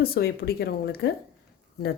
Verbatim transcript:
சுவை பிடிக்கிறவங்களுக்கு இந்த